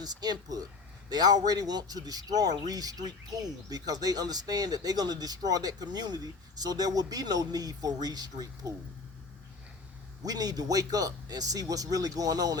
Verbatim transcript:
input. They already want to destroy Reed Street Pool because they understand that they're going to destroy that community, so there will be no need for Reed Street Pool. We need to wake up and see what's really going on.